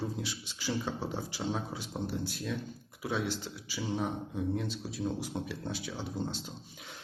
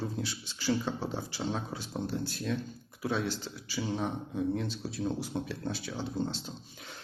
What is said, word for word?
również skrzynka podawcza na korespondencję, która jest czynna między godziną ósmą piętnaście a dwunastą.